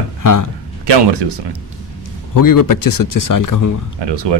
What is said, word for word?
हाँ। क्या उम्र थी उस समय? होगी कोई पच्चीस पच्चीस साल का हूँ। अरे उसके बाद